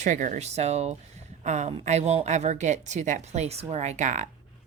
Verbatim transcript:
triggers. So um, I won't ever get to that place where I got.